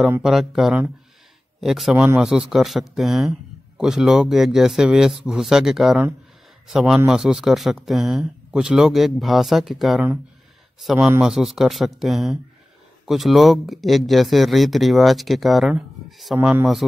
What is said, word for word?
परंपरा के कारण एक समान महसूस कर सकते हैं। कुछ लोग एक जैसे वेशभूषा के कारण समान महसूस कर सकते हैं। कुछ लोग एक भाषा के कारण समान महसूस कर सकते हैं। कुछ लोग एक जैसे रीति रिवाज के कारण समान महसूस